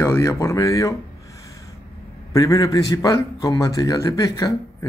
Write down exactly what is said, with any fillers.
día por medio, primero y principal con material de pesca.